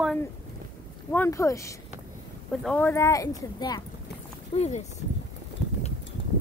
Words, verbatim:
One, one push with all of that into that. Look at this.